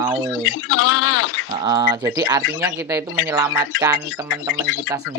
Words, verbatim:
mau. Heeh, jadi artinya kita itu menyelamatkan teman-teman kita sendiri.